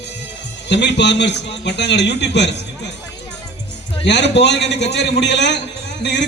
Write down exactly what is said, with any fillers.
Tamil பார்மர்ஸ் பட்டாங்கட YouTuber யாரும் போவாங்க, கச்சேரி முடியல.